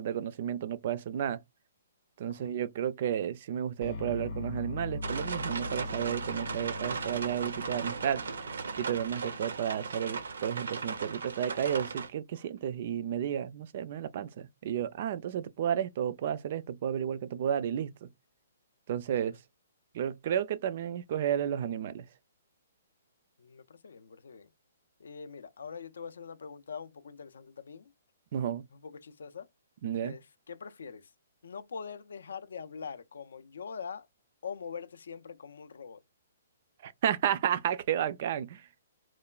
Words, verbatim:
de conocimiento no puede hacer nada. Entonces yo creo que sí me gustaría poder hablar con los animales, por lo mismo, ¿no? Para saber, conocer, para poder hablar de un tipo de amistad y tener más que todo para saber, por ejemplo, si mi perrito está decaído, decir, ¿qué, qué sientes? Y me diga, no sé, me duele la panza. Y yo, ah, entonces te puedo dar esto, o puedo hacer esto, puedo averiguar qué te puedo dar y listo. Entonces, creo, creo que también escogeré los animales. Me parece bien, me parece bien. Eh, mira, ahora yo te voy a hacer una pregunta un poco interesante también, No, un poco chistosa. ¿ya? Es, ¿qué prefieres? ¿No poder dejar de hablar como Yoda o moverte siempre como un robot? ¡Qué bacán!